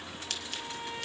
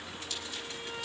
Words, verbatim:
(no speech)